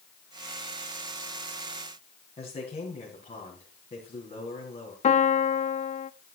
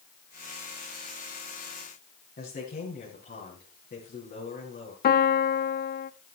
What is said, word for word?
As they came near the pond, they flew lower and lower.